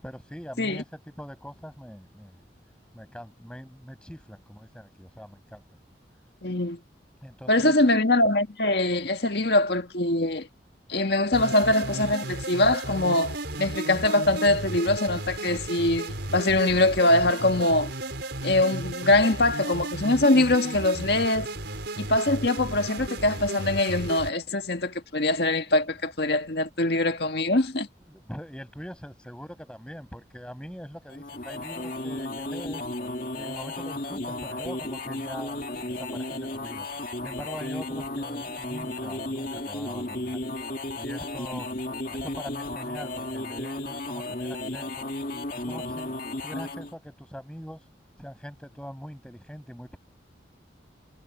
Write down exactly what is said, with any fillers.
Pero sí, a mí Sí, ese tipo de cosas me, me, me, can- me, me chiflan, como dicen aquí, o sea, me encantan. sí. Por eso Entonces, se me viene a la mente ese libro, porque eh, me gustan bastante las cosas reflexivas, como me explicaste bastante de tu libro, se nota que sí va a ser un libro que va a dejar como eh, un gran impacto, como que son esos libros que los lees y pasa el tiempo, pero siempre te quedas pensando en ellos, ¿no? Este siento que podría ser el impacto que podría tener tu libro conmigo. y el tuyo se- seguro que también, porque a mí es lo que dices, hay libros que, que lees y en el momento lo disfrutas, pero luego como que ya desaparecen de tu vida. Sin embargo, hay otros que nunca, nunca te van a abandonar. Y eso, eso para mí es genial, porque leer es como tener acceso, es como si tuvieras acceso a que tus amigos sean gente toda muy inteligente y muy